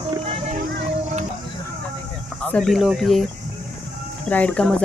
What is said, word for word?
सभी लोग ये राइड का मजा